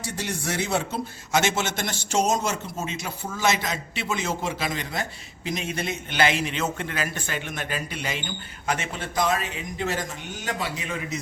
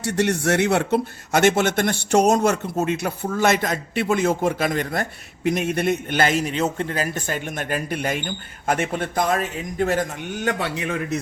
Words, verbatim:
ഇതിൽ സെറി വർക്കും അതേപോലെ തന്നെ സ്റ്റോൺ വർക്കും കൂടിയിട്ടുള്ള ഫുള്ളായിട്ട് അടിപൊളി യോക്ക് വർക്കാണ് വരുന്നത്. പിന്നെ ഇതിൽ ലൈൻ യോക്കിൻ്റെ രണ്ട് സൈഡിലും രണ്ട് ലൈനും അതേപോലെ താഴെ എൻഡ് വരെ നല്ല ഭംഗിയുള്ള ഒരു ഡിസൈൻ